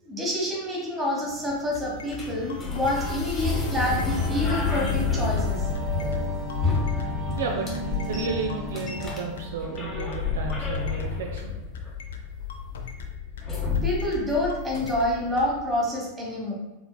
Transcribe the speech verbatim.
Decision making also suffers as people want immediate clarity even for big choices. Yeah, but the real aim of learning comes uh, only with time and reflection. People don't enjoy long process anymore.